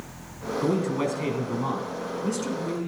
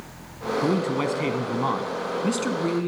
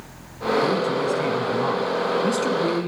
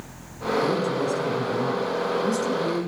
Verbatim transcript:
Moved to West Haven, Vermont, Mister Whaley